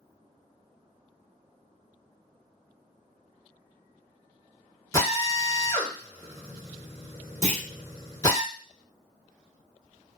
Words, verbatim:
(no speech)